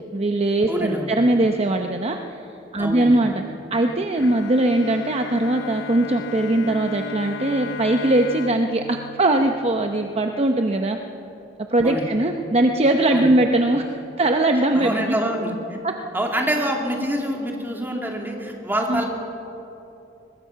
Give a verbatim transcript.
వీళ్ళేసేది అవునండి. తెర అవును. మీదేసేవాళ్ళు గదా! అదే అవునండి. అనమాట. అయితే మధ్యలో ఏంటంటే, ఆ తర్వాత కొంచెం పెరిగిన తర్వాత ఎట్లా అంటే, పైకి లేచి దానికి అది పో అది పడుతూ ఉంటుంది గదా! అవునండి. ప్రొజెక్షన్ దానికి చేతులు అడ్డం అవునండి. బెట్టను, తలలు అడ్డం అవునండి. బెట్టను. అవునండి. అవును. అంటే అప్పుడు నిజంగా చూ మీరు చూసే ఉంటారండి. వాళ్ళ హ్మ్. తల